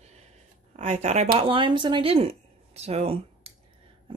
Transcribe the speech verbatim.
I thought I bought limes and I didn't. So